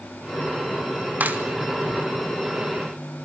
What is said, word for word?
(no speech)